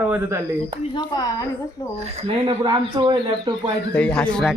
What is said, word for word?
आवाज आले तुम्ही झोपा आम्ही बसलो नाही ना पण आमचं वय लॅपटॉप पाहिजे